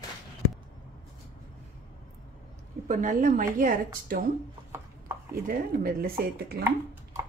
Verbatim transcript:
இப்போ நல்ல மைய அரைச்சிட்டோம். இதை நம்ம இதில் சேர்த்துக்கலாம்.